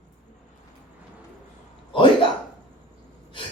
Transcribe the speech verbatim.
Oiga,